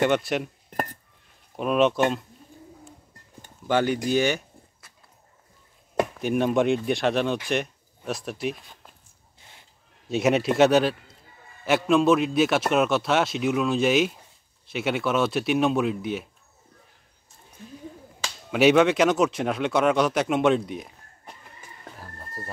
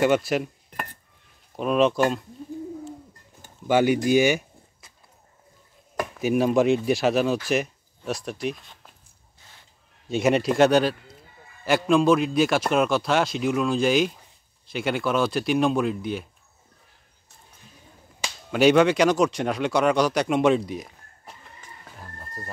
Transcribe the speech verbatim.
দেখতে পাচ্ছেন কোনো রকম বালি দিয়ে তিন নম্বর ইট দিয়ে সাজানো হচ্ছে রাস্তাটি। যেখানে ঠিকাদারের এক নম্বর ইট দিয়ে কাজ করার কথা শিডিউল অনুযায়ী, সেখানে করা হচ্ছে তিন নম্বর ইট দিয়ে। মানে এইভাবে কেন করছেন? আসলে করার কথা তো এক নম্বর ইট দিয়ে।